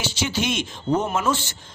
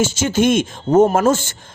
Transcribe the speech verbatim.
निश्चित ही वो मनुष्य